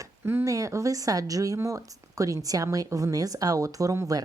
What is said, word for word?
не висаджуємо корінцями вниз, а отвором вверх.